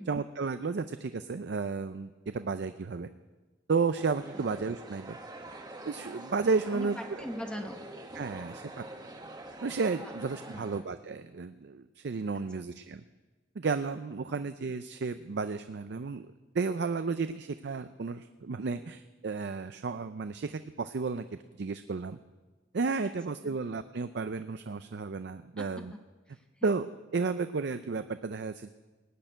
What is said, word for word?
চমৎকার লাগলো যে আচ্ছা ঠিক আছে আম এটা বাজায় কিভাবে? তো সে আমাকে একটু বাজায়ও শোনাইল। ইস বাজায় আপনি শোনানোর পরে পারতেন বাজানো? হ্যাঁ, সে পারত। মানে সে যথেষ্ট ভালো বাজায়। এ এ সে renowned আচ্ছা, আচ্ছা। musician। গেলাম ওখানে যেয়ে সে বাজায় শোনাইলো এবং দেখে ভালো লাগলো যে এটা কি শেখা কোন স মানে অ্যা স মানে শেখা কি পসিবল নাকি একটু জিজ্ঞেস করলাম। হ্যাঁ, এটা আচ্ছা, আচ্ছা। পসিবল আপনিও পারবেন কোন সমস্যা হবে না। আ তো হ্যাঁ। এভাবে করে আরকি ব্যাপারটা দেখা যাচ্ছে